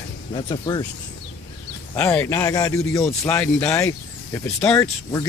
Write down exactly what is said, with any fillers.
That's a first. All right, now I gotta do the old slide and die. If it starts, we're good.